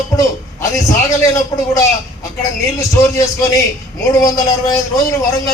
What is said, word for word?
ఇప్పుడు అది సాగలేనప్పుడు కూడా అక్కడ నీళ్లు స్టోర్ చేసుకొని మూడు వందల అరవై ఐదు రోజులు వరంగల్